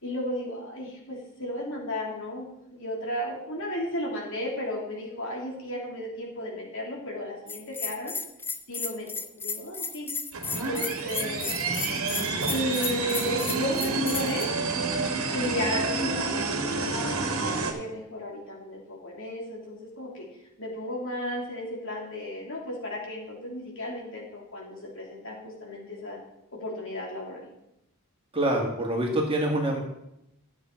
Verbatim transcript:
Y luego digo: "Ay, pues se lo voy a mandar", ¿no? Y otra una vez sí se lo mandé, pero me dijo: "Ay, es que ya no me dio tiempo de meterlo, pero a la siguiente que abra, sí lo meto". Digo: "Ah, sí". Este, y luego me mudé y ya dije: "Mejor ahorita no me enfoco en eso". Entonces, como que me pongo más en ese plan de: "No, pues, ¿para qué?". Entonces, ni siquiera lo intento cuando se presenta justamente esa oportunidad laboral. Claro, por lo visto tienes una